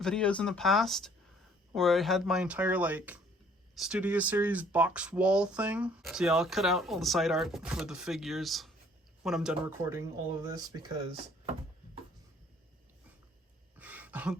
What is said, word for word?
videos in the past where I had my entire like Studio Series box wall thing. So yeah, I'll cut out all the side art for the figures when I'm done recording all of this, because I don't